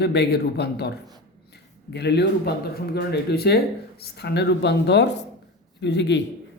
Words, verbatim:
বেগের রূপান্তর। গ্যালিলিও রূপান্তর সমীকরণ এটি হচ্ছে স্থানের রূপান্তর, এটি হচ্ছে কি